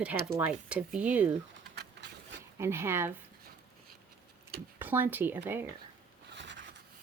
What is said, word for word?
could have light to view and have plenty of air.